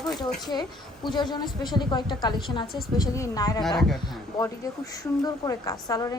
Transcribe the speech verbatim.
এটা হচ্ছে পূজার জন্য স্পেশালি কয়েকটা কালেকশন আছে, স্পেশালি নায়রা বডিতে খুব সুন্দর করে কাজ, সালোয়ারে